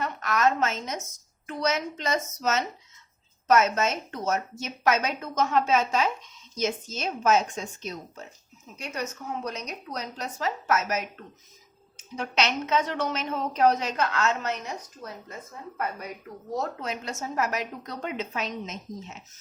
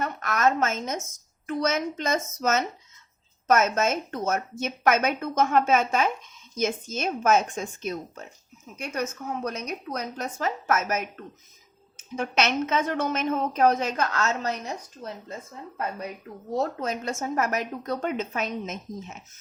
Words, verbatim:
हम r minus two N plus one pi by two, और ये पाई बाई टू कहाँ पे आता है, यस ये वाई एक्सेस के ऊपर। ओके तो इसको हम बोलेंगे to N plus one pi by two. तो टेन का जो डोमेन हो क्या हो जाएगा, are minus two N plus one pi by two, वो to N plus one pi by two के ऊपर डिफाइंड नहीं है।